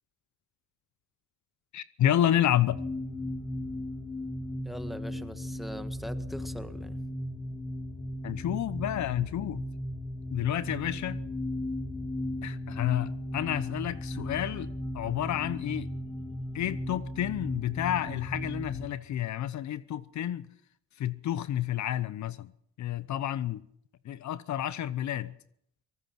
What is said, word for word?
يلا نلعب بقى. يلا يا باشا، بس آه، مستعد تخسر ولا ايه؟ هنشوف بقى هنشوف. دلوقتي يا باشا، انا انا هسألك سؤال عبارة عن ايه ايه التوب عشرة بتاع الحاجة اللي انا هسألك فيها. يعني مثلا ايه التوب عشرة في التخن في العالم مثلا. إيه طبعا، إيه اكتر عشر بلاد.